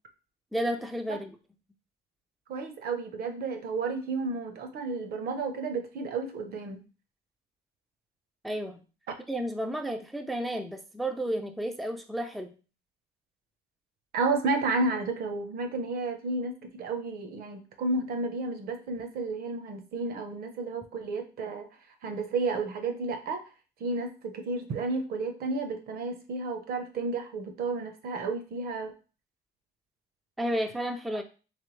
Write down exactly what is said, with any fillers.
ده لو تحليل بيانات. كويس قوي بجد، طوري فيهم موت، اصلا البرمجه وكده بتفيد قوي في قدام. ايوه، لا هي مش برمجه، هي تحليل بيانات بس برضو يعني كويسه قوي، شغلها حلو. اه سمعت عنها على فكره، وسمعت ان هي في ناس كتير قوي يعني بتكون مهتمه بيها، مش بس الناس اللي هي المهندسين او الناس اللي هو في كليات آه، هندسيه او الحاجات دي، لا، في ناس كتير تانية في كليات تانية بتتميز فيها وبتعرف تنجح وبتطور من نفسها قوي فيها. ايوه هي فعلا حلوه.